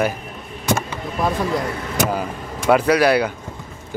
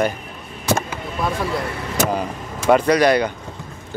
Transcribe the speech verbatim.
Parcel जाएगा। हाँ parcel जाएगा।